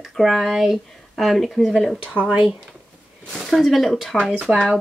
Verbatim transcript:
grey, um, and it comes with a little tie. It comes with a little tie as well.